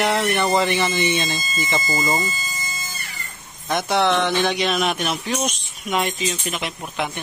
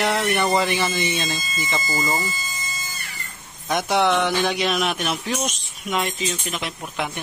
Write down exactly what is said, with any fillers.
Winawaring ano ni, ano, ni Kapulong. At uh, nilagyan na natin ang fuse na ito yung pinaka-importante.